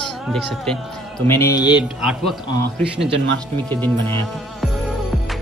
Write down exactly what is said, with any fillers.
देख सकते हैं। तो मैंने ये आर्टवर्क कृष्ण जन्माष्टमी के दिन बनाया था।